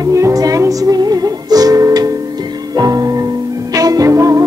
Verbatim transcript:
Your daddy's rich, and you're all